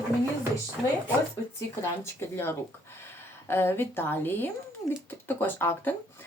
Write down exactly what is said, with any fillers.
Мені зайшли ось оці кремчики для рук. Від Італії, від також Актен.